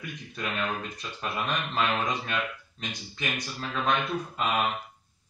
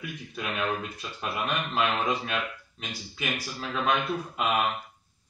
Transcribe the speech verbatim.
pliki, które miały być przetwarzane, mają rozmiar między pięćset megabajtów a